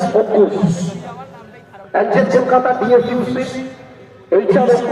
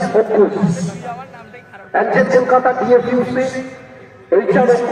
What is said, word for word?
Fokus. And just look at the D S U C.